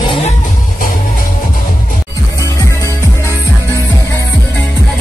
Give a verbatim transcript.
(no speech)